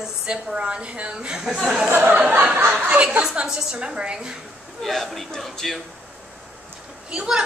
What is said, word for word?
zipper on him. I get goosebumps just remembering. Yeah, but he dumped you. He would have